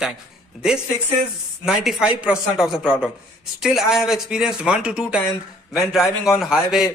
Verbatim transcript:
tank. This fixes ninety-five percent of the problem. Still, I have experienced one to two times when driving on highway